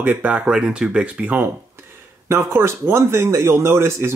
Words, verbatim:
get back right into Bixby Home. Now, of course, one thing that you'll notice is